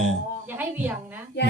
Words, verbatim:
อย่าให้เบี่ยงนะ